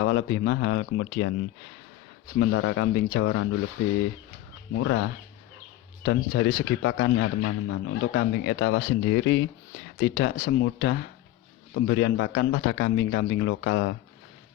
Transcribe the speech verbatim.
Jawa lebih mahal, kemudian sementara kambing Jawa Randu lebih murah. Dan dari segi pakannya teman-teman, untuk kambing Etawa sendiri tidak semudah pemberian pakan pada kambing-kambing lokal